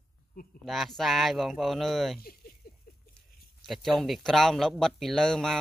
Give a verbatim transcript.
đa sai bong bầu nơi cái trông bị crom lốc bật bị lơ mau